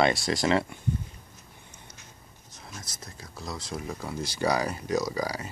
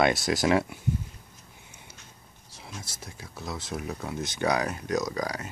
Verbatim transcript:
Nice, isn't it? So let's take a closer look on this guy, little guy.